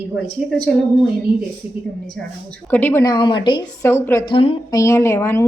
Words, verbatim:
હોય છે તો ચલો હું એની રેસીપી તમને જણાવું છું. કઢી બનાવવા માટે સૌ પ્રથમ અહીંયા લેવાનું